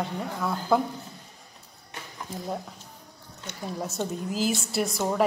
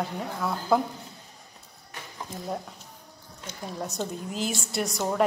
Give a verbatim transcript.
അപ്പം നല്ല ഓക്കെங்களா. ஸோ இது ஈஸ்ட்டு சோடா